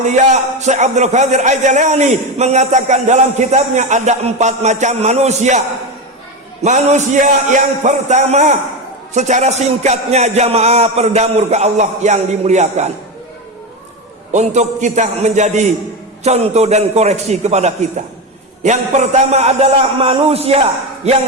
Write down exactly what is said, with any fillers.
Ya, Syekh Abdul Qadir Al-Jailani mengatakan dalam kitabnya ada empat macam manusia. Manusia yang pertama, secara singkatnya jamaah perdamur ke Allah yang dimuliakan, untuk kita menjadi contoh dan koreksi kepada kita. Yang pertama adalah manusia yang